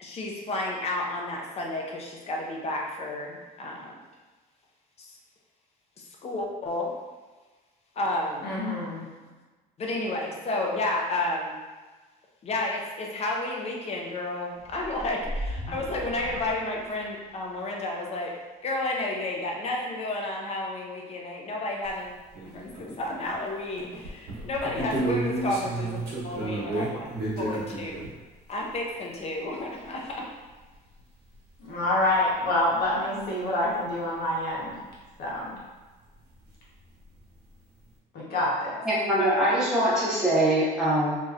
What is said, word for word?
she's flying out on that Sunday because she's got to be back for um, school. Um, mm-hmm. But anyway, so yeah, um, yeah, it's it's Halloween weekend, girl. I'm like, I was like, when I invited my friend um, Lorinda, I was like, girl, I know you ain't got nothing going on Halloween weekend. Ain't nobody having, for instance, on Halloween. Nobody has women's conferences on Halloween. I'm forward to. I'm fixing to. All right. Well, let me see what I can do on my end. So we got this. And I just want to say, um,